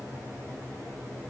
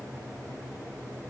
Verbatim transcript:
(no speech)